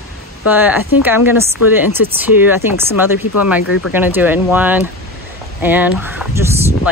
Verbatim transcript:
but I think I'm gonna split it into two. I think some other people in my group are gonna do it in one, and just like